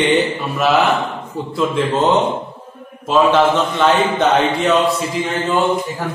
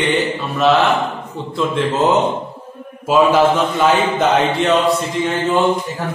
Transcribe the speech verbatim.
আমরা উত্তর দেব পল does not like the idea of sitting angle. এখান